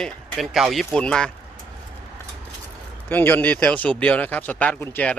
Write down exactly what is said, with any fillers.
เป็นเก่าญี่ปุ่นมาเครื่องยนต์ดีเซลสูบเดียวนะครับสตาร์ทกุญแจ